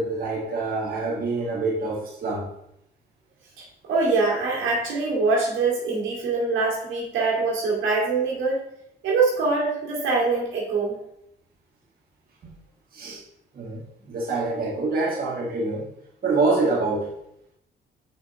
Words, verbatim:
Like uh, I have been in a bit of slump. Oh yeah, I actually watched this indie film last week that was surprisingly good. It was called The Silent Echo. Mm. The Silent Echo. That sound intriguing. What was it about?